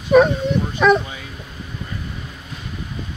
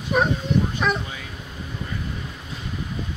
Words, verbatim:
Commercial plane.